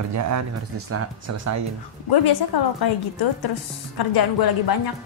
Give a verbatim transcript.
kerjaan yang harus diselesain. Gue biasa kalau kayak gitu terus kerjaan gue lagi banyak,